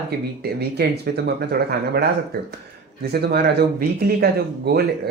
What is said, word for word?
कि वीकेंड्स पे तुम अपना थोड़ा खाना बढ़ा सकते हो, जिससे तुम्हारा जो वीकली का जो गोल